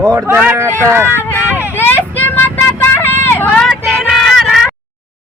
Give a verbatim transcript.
Vote देना आता है, देश के मतदाता है, वोट देना आता है।